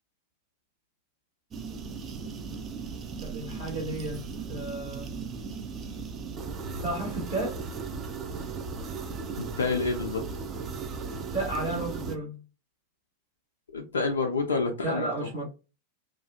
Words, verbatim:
طب الحاجة ديت آه، فيها حرف التاء؟ التاء الايه بالظبط؟ تاء عليها نقطتين. التاء المربوطة ولا التاء لا لا مش المفتوحة؟ مربوط.